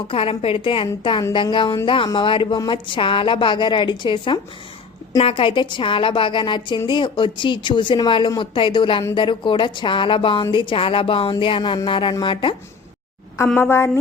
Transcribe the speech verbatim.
మోకారం పెడితే ఎంత అందంగా ఉందో. అమ్మవారి బొమ్మ చాలా బాగా రెడీ చేసాం. నాకైతే చాలా బాగా నచ్చింది. వచ్చి చూసిన వాళ్ళు ముత్తైదువులు అందరూ కూడా చాలా బాగుంది చాలా బాగుంది అని అన్నారనమాట. అమ్మవారిని